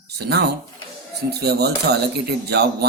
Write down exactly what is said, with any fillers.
So now, since we have also allocated job one